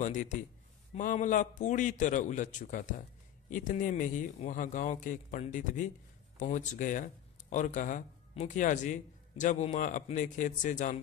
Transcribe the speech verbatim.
बंधी थी। मामला पूरी तरह उलझ चुका था। इतने में ही वहां गांव के एक पंडित भी पहुंच गया और कहा, मुखिया जी, जब उमा अपने खेत से जानवर